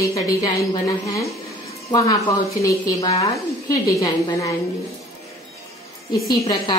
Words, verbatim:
का डिजाइन बना है वहां पहुंचने के बाद फिर डिजाइन बनाएंगे। इसी प्रकार